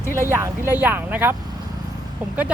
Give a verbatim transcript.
ทีละอย่างทีละอย่างนะครับผมก็จะ